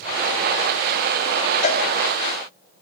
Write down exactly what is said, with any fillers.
(no speech)